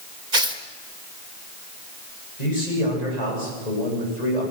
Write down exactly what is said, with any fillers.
Do you see yonder house, the one with three